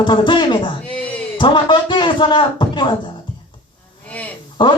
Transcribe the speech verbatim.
terima. Cuma oke sana penyuan jangan.